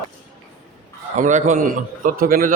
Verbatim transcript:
আমরা এখন তথ্য কেন্দ্রে